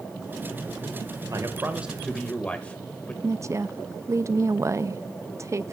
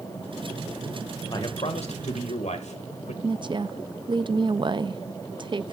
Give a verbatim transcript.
I have promised to be your wife. But... Mitya, lead me away. Take